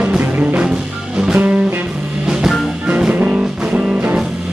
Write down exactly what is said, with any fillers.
(no speech)